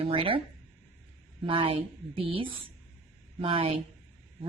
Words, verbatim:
numerator, my b's, my